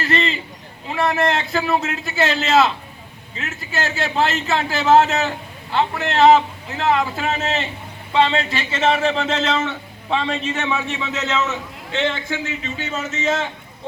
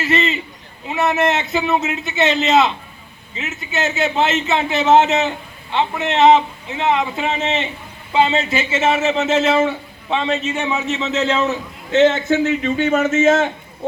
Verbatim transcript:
ਸੀ ਉਹਨਾਂ ਨੇ ਐਕਸ਼ਨ ਨੂੰ ਗ੍ਰਿਡ 'ਚ ਘੇਰ ਲਿਆ। ਗ੍ਰਿਡ 'ਚ ਘੇਰ ਕੇ ਬਾਈ ਘੰਟੇ ਬਾਅਦ ਆਪਣੇ ਆਪ ਇਹਨਾਂ ਅਫਸਰਾਂ ਨੇ ਭਾਵੇਂ ਠੇਕੇਦਾਰ ਦੇ ਬੰਦੇ ਲਿਆਉਣ, ਭਾਵੇਂ ਜਿਹਦੇ ਮਰਜ਼ੀ ਬੰਦੇ ਲਿਆਉਣ, ਇਹ ਐਕਸ਼ਨ ਦੀ ਡਿਊਟੀ ਬਣਦੀ ਹੈ।